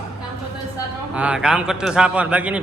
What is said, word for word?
હા કામ કરતો સાપ બાકી નહીં